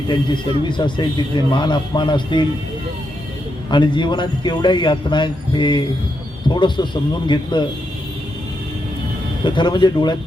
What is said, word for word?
त्यांची सर्व्हिस असेल, तिथे मान अपमान असतील आणि जीवनात केवढ्या यातना आहेत हे थोडंसं समजून घेतलं तर खरं म्हणजे डोळ्यात